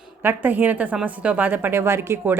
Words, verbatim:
రక్తహీనత సమస్యతో బాధపడే వారికి కూడా